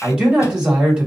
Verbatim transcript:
I do not desire to